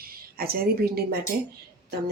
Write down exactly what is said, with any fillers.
આ ચારી ભીંડી માટે તમને